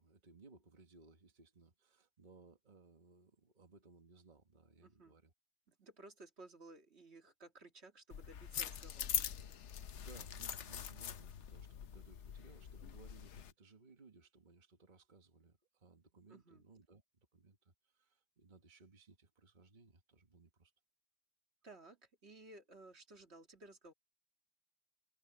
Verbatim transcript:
Это и мне бы повредило, естественно, но, э, об этом он не знал, да, я ему Мгм. говорил. Ты просто использовал их как рычаг, чтобы добиться разговора. Да, мне мне важно для того, чтобы подготовить материал, чтобы говорили какие-то живые люди, чтобы они что-то рассказывали. А документы, Мгм. ну да, документы. И надо еще объяснить их происхождение, тоже было непросто. Так, и, э, что же дал тебе разговор?